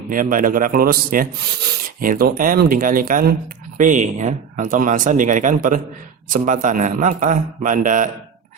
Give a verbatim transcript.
ya, pada gerak lurus ya, yaitu M dikalikan P ya, atau massa dikalikan percepatan. Nah, maka pada